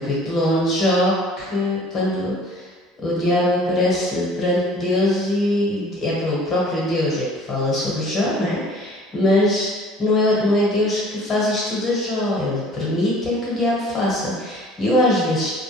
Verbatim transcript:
Capítulo um de Jó, que quando o diabo aparece perante Deus e é para o próprio Deus é que fala sobre Jó, não é? Mas não é, não é Deus que faz isto tudo a Jó, ele permite é que o diabo faça. E eu às vezes